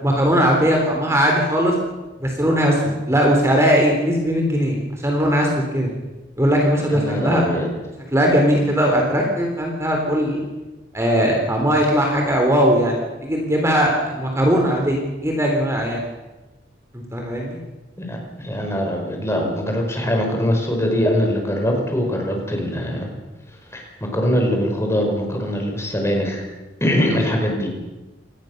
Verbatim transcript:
مكرونه عاديه طعمها عادي خالص، بس لونها اسود، لا وسعرها ايه نسبة مية جنيه عشان لونها اسود كده. يقول لك يا باشا ده شكلها جامد. شكلها جميل كده واتراكتيف، فانت هتقول آه طعمها يطلع حاجه واو يعني. تيجي تجيبها مكرونه عاديه، ايه ده يا جماعه يعني؟ انت فاهمني؟ يعني انا لا ما جربتش حاجه المكرونه السوداء دي. انا اللي جربته جربت المكرونه اللي بالخضار والمكرونه اللي بالسبانخ الحاجات دي.